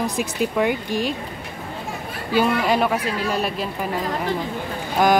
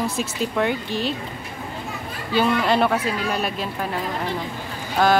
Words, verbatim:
sixty per gig. Yung ano kasi nilalagyan pa ng ano, uh,